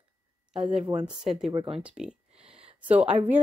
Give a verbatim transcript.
as everyone said they were going to be. So I really